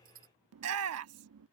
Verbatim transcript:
Ass!